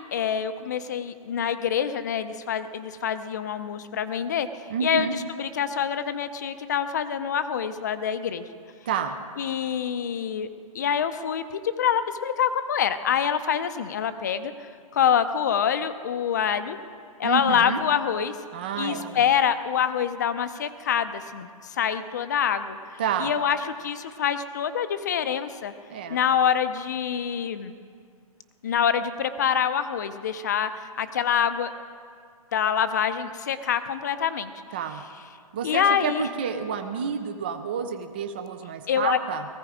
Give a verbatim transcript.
eh, eu comecei na igreja, né, eles fa eles faziam almoço para vender, e aí eu Uhum. descobri que a sogra da minha tia que estava fazendo o arroz lá da igreja. Tá. E e aí eu fui pedir para ela explicar como era. Aí ela faz assim, ela pega, coloca o óleo, o alho, ela lava o Uhum. arroz e Ai, espera o arroz dar uma secada, assim, sair toda a água. E eu tá. acho que isso faz toda a diferença É. na hora de na hora de preparar o arroz, deixar aquela água da lavagem secar completamente. Tá. Você E acha que é aí porque o amido do arroz, ele deixa o arroz mais eu a papa?